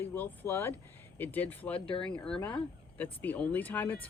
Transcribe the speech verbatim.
will flood. It did flood during Irma. That's the only time it's